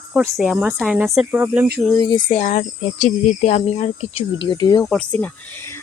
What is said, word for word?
করছে। আমার সাইনাসের প্রবলেম শুরু হয়ে গেছে, আর ভ্যাকসিন দিতে আমি আর কিছু ভিডিও টিডিও করছি না।